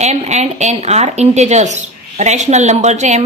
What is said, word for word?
m and n are integers. Rational number છે એમ